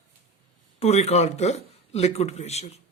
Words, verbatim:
to record the liquid pressure.